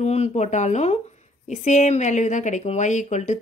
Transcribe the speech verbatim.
டூன்னு போட்டாலும் same value தான் கிடைக்கும். y equal to